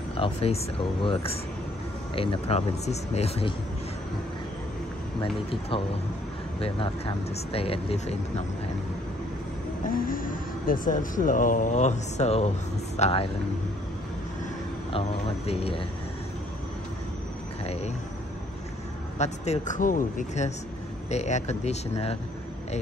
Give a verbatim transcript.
office or works in the provinces, maybe many people will not come to stay and live in Phnom Penh. The third floor, so silent. Oh dear. Okay, but still cool because the air conditioner